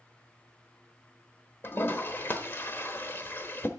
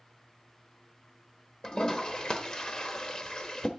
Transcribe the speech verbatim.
(no speech)